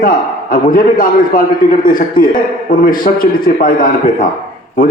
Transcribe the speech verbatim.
था और मुझे भी कांग्रेस पार्टी टिकट दे सकती है, उनमें सबसे नीचे पायदान पे था।